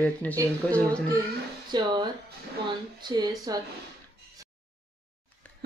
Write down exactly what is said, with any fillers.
इतने से कोई जरूरत नहीं। चार पाँच छः सात